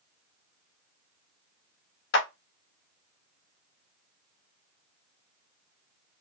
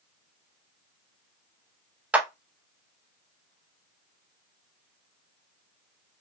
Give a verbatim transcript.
(no speech)